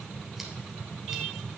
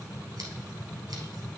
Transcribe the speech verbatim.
(no speech)